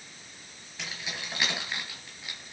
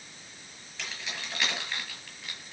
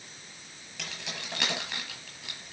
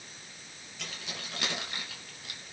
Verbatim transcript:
(no speech)